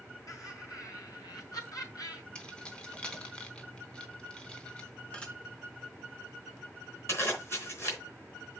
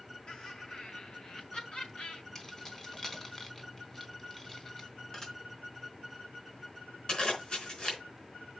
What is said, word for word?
(no speech)